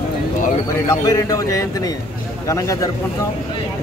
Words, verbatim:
మరి డెబ్బై రెండవ జయంతిని ఘనంగా జరుపుకుంటాం.